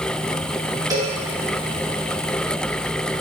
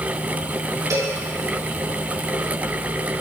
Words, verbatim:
(no speech)